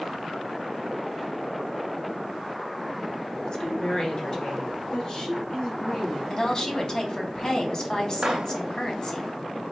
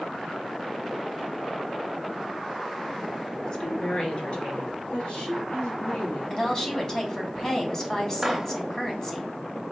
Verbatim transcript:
Very entertaining. But she is really... And all she would take for pay was five cents in currency.